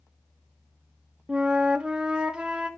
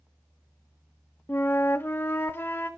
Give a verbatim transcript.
(no speech)